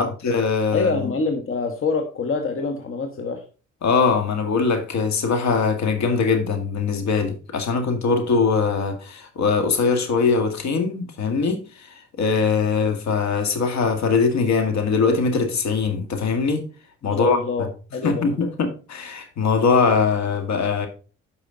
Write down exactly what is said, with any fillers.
ايوه يا اه. معلم، انت صورك كلها تقريبا في حمامات سباحه. آه، ما انا بقول لك السباحة كانت جامدة جدا بالنسبة لي، عشان انا كنت برضو آه، قصير شوية وتخين فاهمني. آه، فالسباحة فردتني جامد، انا دلوقتي متر تسعين انت فاهمني. ما شاء موضوع الله، حلو ده. الموضوع آه، بقى